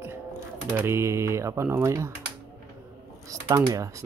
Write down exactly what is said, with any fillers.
dari apa namanya stang ya